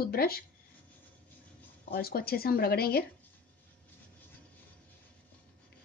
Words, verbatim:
Toothbrush और इसको अच्छे से हम रगड़ेंगे।